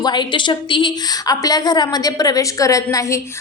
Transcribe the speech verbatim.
वाईट शक्ती ही आपल्या घरामध्ये प्रवेश करत नाही.